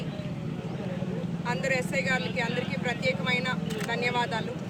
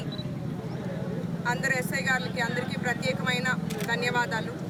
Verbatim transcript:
అందరు ఎస్ఐ గారికి అందరికీ ప్రత్యేకమైన ధన్యవాదాలు.